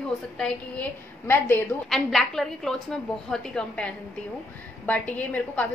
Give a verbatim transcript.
हो सकता है कि ये मैं दे दूं। एंड ब्लैक कलर के क्लोथ्स मैं बहुत ही कम पहनती हूँ, बट ये मेरे को काफी